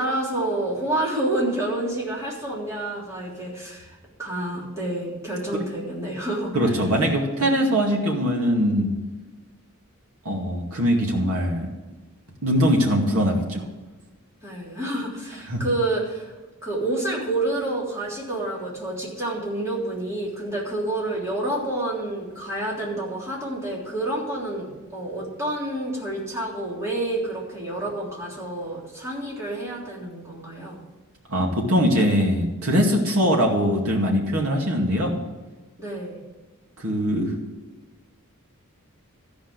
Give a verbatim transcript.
따라서 호화로운 결혼식을 할 수 없냐가 이게 가, 네, 결정되겠네요. 그렇죠. 만약에 호텔에서 하실 경우에는 어, 금액이 정말 눈덩이처럼 불어나겠죠. 네. 그, 그 옷을 고르러 가시더라고요. 저 직장 동료분이. 근데 그거를 여러 번 가야 된다고 하던데 그런 거는 어, 어떤 절차고 왜 그렇게 여러 번 가서 상의를 해야 되는 건가요? 아, 보통 이제 드레스 투어라고들 많이 표현을 하시는데요. 네. 그